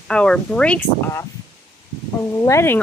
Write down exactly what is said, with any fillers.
our brakes off and letting